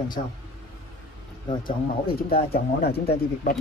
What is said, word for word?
đằng sau. Rồi chọn mẫu thì chúng ta chọn mẫu nào chúng ta đi việc bấm